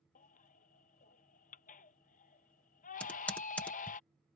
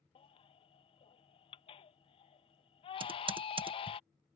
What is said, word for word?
(no speech)